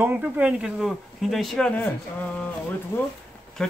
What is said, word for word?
정뿅뿅님께서도 굉장히 시간을 어, 오래 두고 결